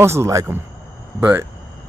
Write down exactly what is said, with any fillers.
also like them, but